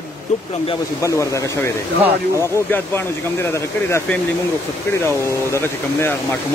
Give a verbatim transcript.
Tup ram biya basi bal war daga shawe de. Ha. Wa ko biya banu ji kam dira daga kadi da family mung rok sat kadi da o daga ji kam ne ma